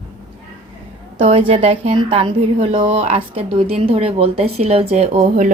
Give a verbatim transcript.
তো এই যে দেখেন তানভীর হলো আজকে দুই দিন ধরে বলতেছিল যে ও হলো